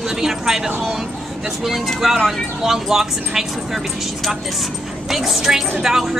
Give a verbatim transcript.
living in a private home that's willing to go out on long walks and hikes with her because she's got this big strength about her